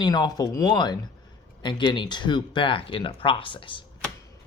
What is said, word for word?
off of one and getting two back in the process.